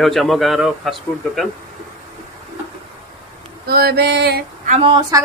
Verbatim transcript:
आम गाँव fast food दुकान तो एबे आम